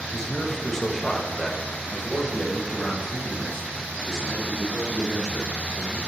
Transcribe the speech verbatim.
His nerves were so sharp that before he had looked around three minutes, his hand would be totally against her.